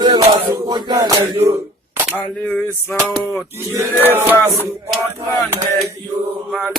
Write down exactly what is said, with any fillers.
faço contra Mali são tire faço contra Negio.